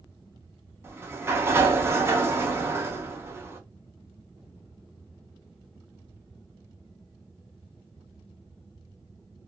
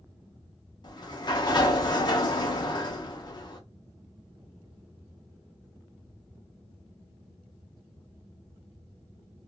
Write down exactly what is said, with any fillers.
(no speech)